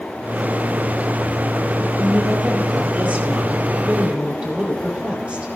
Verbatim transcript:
When you look at this one, you're a little perplexed.